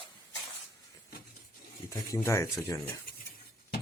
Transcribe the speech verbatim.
I tak im daję codziennie.